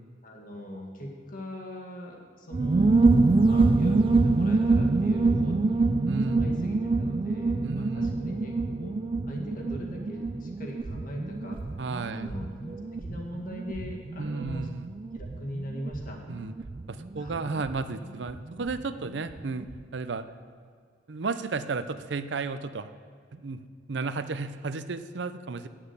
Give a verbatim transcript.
あの、結果、その、まあ、良いものがもらえたらっていう方にう考えすぎてたん。ので、まあ、確かに言語、相手がどれだけしっかり考えたか、はい。あの、本質的な問題で、あの、うんうん。気楽になりました。うん。ま、そこが、はい、まず一番、そこでちょっとね、うん、例えば、もしかしたらちょっと正解をちょっと、うん、なな、はち外してしまうかもし